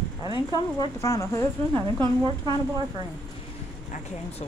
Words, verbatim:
I didn't come to work to find a husband. I didn't come to work to find a boyfriend. I came to